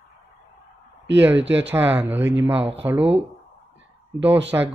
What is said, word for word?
毕业这场而你毛考虑多少